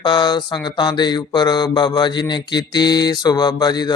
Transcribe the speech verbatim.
ਸੰਗਤਾਂ ਦੇ ਉੱਪਰ ਬਾਬਾ ਜੀ ਨੇ ਕੀਤੀ। ਸੋ ਬਾਬਾ ਜੀ ਦਾ